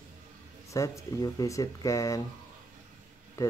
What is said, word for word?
That you visit can